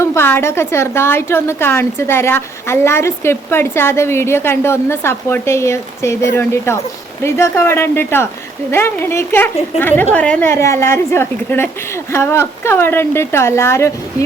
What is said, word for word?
പാടൊക്കെ ചെറുതായിട്ടൊന്ന് കാണിച്ചു തരാം. എല്ലാവരും സ്കിപ്പ് അടിച്ചാതെ വീഡിയോ കണ്ട് ഒന്ന് സപ്പോർട്ട് ചെയ്യ ചെയ്ത് തരുന്നുണ്ട് കേട്ടോ. ഇതൊക്കെ ഇവിടെ ഉണ്ട് കേട്ടോ. ഇത് എനിക്ക് അതിന് കുറേ നേരം എല്ലാവരും ചോദിക്കണേ. അപ്പോൾ ഒക്കെ ഇവിടെ ഉണ്ട് കേട്ടോ എല്ലാവരും.